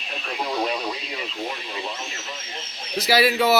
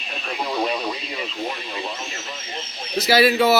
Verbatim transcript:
This guy didn't go off.